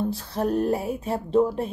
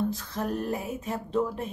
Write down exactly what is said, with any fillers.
ons geleid hebt door de